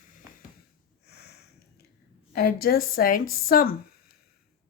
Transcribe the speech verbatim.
adjacent sum.